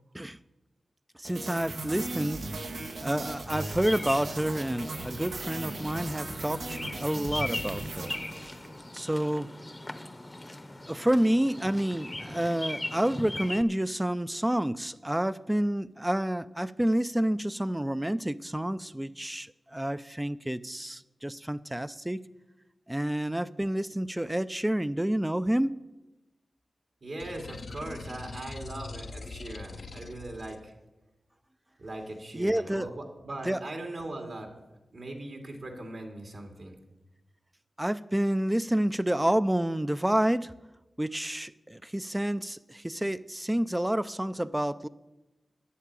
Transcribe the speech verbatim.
Since I've listened, uh, I've heard about her, and a good friend of mine have talked a lot about her. So uh, for me, I mean, uh, I would recommend you some songs. I've been uh, I've been listening to some romantic songs, which I think it's just fantastic. And I've been listening to Ed Sheeran. Do you know him? Yes, of course. I, I love Ed Sheeran. I really like like Ed Yeah, Sheeran. What, the what, but I the don't know a lot. Maybe you could recommend me something. I've been listening to the album Divide, which he sends he say sings a lot of songs about